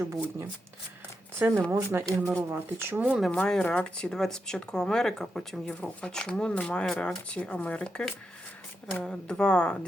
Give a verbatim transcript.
будні. Це не можна ігнорувати. Чому немає реакції? Давайте спочатку Америка, потім Європа. Чому немає реакції Америки? Два